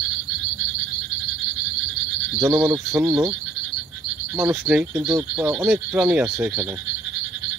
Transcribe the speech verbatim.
জনমানব শূন্য, মানুষ নেই, কিন্তু অনেক প্রাণী আছে এখানে।